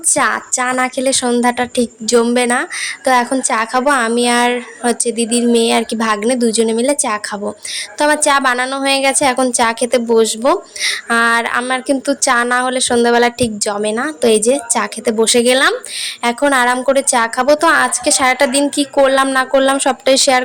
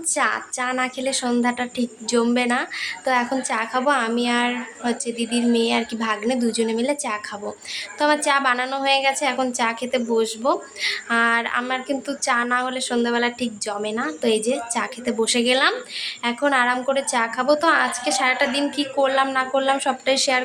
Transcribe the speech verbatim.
চা চা না খেলে সন্ধ্যাটা ঠিক জমবে না। তো এখন চা খাবো, আমি আর হচ্ছে দিদির মেয়ে আর কি ভাগ্নে দুজনে মিলে চা খাবো। তো আমার চা বানানো হয়ে গেছে, এখন চা খেতে বসবো। আর আমার কিন্তু চা না হলে সন্ধ্যাবেলা ঠিক জমে না। তো এই যে চা খেতে বসে গেলাম, এখন আরাম করে চা খাবো। তো আজকে সারাটা দিন কি করলাম না করলাম সবটাই শেয়ার